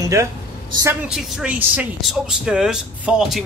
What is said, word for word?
seventy-three seats, upstairs forty.